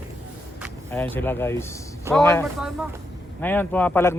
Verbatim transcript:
Ayan sila guys. So, oh, ngay- ngayon pumapalag